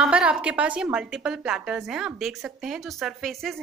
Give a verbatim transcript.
यहाँ पर आपके पास ये मल्टीपल प्लैटर्स हैं, आप देख सकते हैं जो सरफेसेस